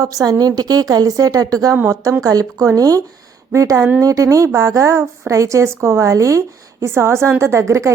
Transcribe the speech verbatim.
Pups అన్నింటికి కలిసేటట్టుగా మొత్తం కలుపుకొని వీటన్నిటిని బాగా ఫ్రై చేసుకోవాలి. ఈ సాస్ అంతా దగ్గరికి